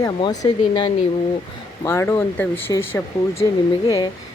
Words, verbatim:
ಅಮಾವಾಸ್ಯೆ ದಿನ ನೀವು ಮಾಡುವಂಥ ವಿಶೇಷ ಪೂಜೆ ನಿಮಗೆ